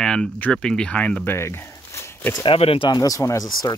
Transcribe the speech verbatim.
and dripping behind the bag. It's evident on this one as it starts